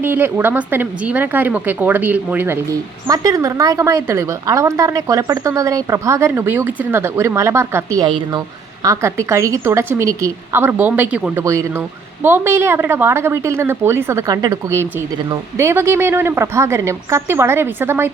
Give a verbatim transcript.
ിലെ ഉടമസ്ഥനും ജീവനക്കാരുമൊക്കെ കോടതിയിൽ മൊഴി നൽകി. മറ്റൊരു നിർണായകമായ തെളിവ് അളവന്താറിനെ കൊലപ്പെടുത്തുന്നതിനായി പ്രഭാകരൻ ഉപയോഗിച്ചിരുന്നത് ഒരു മലബാർ കത്തിയായിരുന്നു. ആ കത്തി കഴുകി തുടച്ചു മിനുക്കി അവർ ബോംബെക്ക് കൊണ്ടുപോയിരുന്നു. ബോംബെയിലെ അവരുടെ വാടക വീട്ടിൽ നിന്ന് പോലീസ് അത് കണ്ടെടുക്കുകയും ചെയ്തിരുന്നു. ദേവകി മേനോനും പ്രഭാകരനും കത്തി വളരെ വിശദമായി